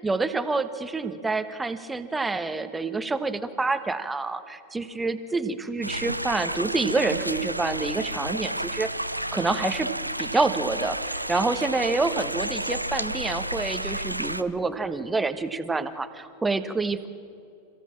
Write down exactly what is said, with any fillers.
有的时候，其实你在看现在的一个社会的一个发展啊，其实自己出去吃饭，独自一个人出去吃饭的一个场景，其实可能还是比较多的。然后现在也有很多的一些饭店会，就是比如说，如果看你一个人去吃饭的话，会特意